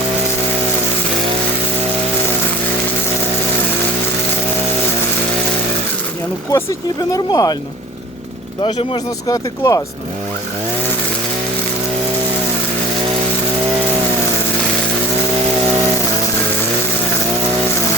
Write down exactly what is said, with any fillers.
Ні, ну косить ніби нормально. Навіть можна сказати класно.